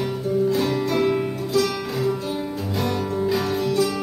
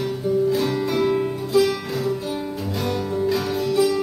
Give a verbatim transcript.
(no speech)